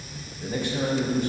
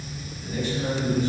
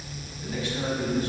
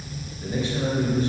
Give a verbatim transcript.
The next time you visit